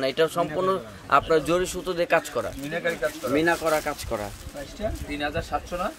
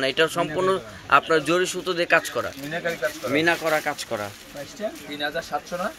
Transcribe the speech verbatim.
এটা সম্পূর্ণ আপনার জরি সুতো দিয়ে কাজ করা, মিনা করা কাজ করা। তিন হাজার সাতশো না